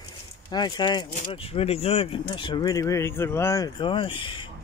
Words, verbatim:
Okay, well that's really good. That's a really, really good load, guys.